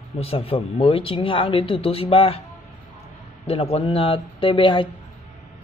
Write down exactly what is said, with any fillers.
Một sản phẩm mới chính hãng đến từ Toshiba. Đây là con T B hai